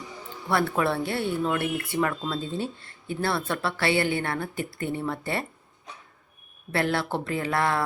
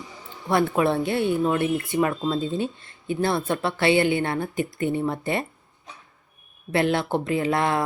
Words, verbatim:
ಹೊಂದ್ಕೊಳ್ಳೋ ಹಂಗೆ ಈಗ ನೋಡಿ ಮಿಕ್ಸಿ ಮಾಡ್ಕೊಂಬಂದಿದ್ದೀನಿ. ಇದನ್ನ ಒಂದು ಸ್ವಲ್ಪ ಕೈಯಲ್ಲಿ ನಾನು ತಿಕ್ತೀನಿ. ಮತ್ತು ಬೆಲ್ಲ ಕೊಬ್ಬರಿ ಎಲ್ಲ